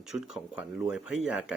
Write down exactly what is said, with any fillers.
ชุดของขวัญรวยพระยาไก่